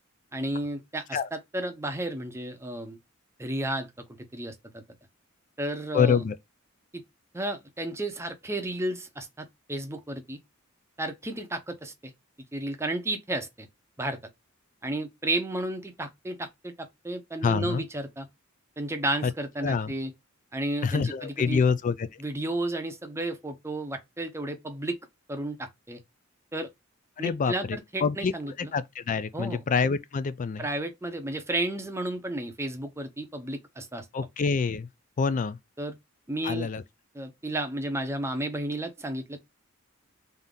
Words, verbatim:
आणि त्या अच्छा. असतात तर बाहेर म्हणजे अ, रियाध का कुठेतरी असतात आता त्या. तर अ, बरोबर. तिथं त्यांचे सारखे रील्स असतात Facebookवरती. सारखी ती टाकत असते तिची रील कारण ती इथे असते भारतात आणि प्रेम म्हणून ती टाकते, टाकते, टाकते त्यांना न हां. विचारता. त्यांचे डान्स अच्छा. करतानाचे आणि त्यांचे कधी-कधी व्हिडिओज वगैरे. व्हिडिओज आणि सगळे फोटो वाट्टेल तेवढे पब्लिक करून टाकते. तर मी अरे तिला बापरे! तर थेट नाही पब्लिकमध्ये सांगितलं टाकते डायरेक्ट म्हणजे हो. प्रायव्हेटमध्ये पण नाही? प्रायव्हेटमध्ये म्हणजे फ्रेंड्स म्हणून पण नाही. Facebookवरती पब्लिक असं असतं ओके. ऑप्शन. हो ना. तर मी आलं लक्षात. अ, तिला म्हणजे माझ्या मामे बहिणीलाच सांगितलं